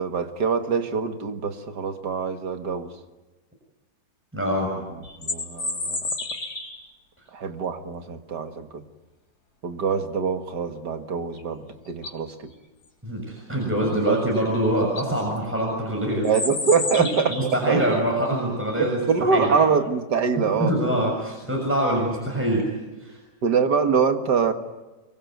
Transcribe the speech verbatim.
بعد كده بقى تلاقي شغل تقول بس خلاص بقى عايز اتجوز. اه. آه، احب واحدة مثلا بتاع عايز اتجوز، والجواز ده بقى خلاص بقى اتجوز بقى الدنيا خلاص كده. الجواز دلوقتي برضو اصعب من الحاله الانتقاليه يعني لسه. مستحيله من المرحله الانتقاليه كل مرحلة مستحيله. بقت مستحيلة اه. اه، تطلع من المستحيل. تلاقي بقى اللي هو انت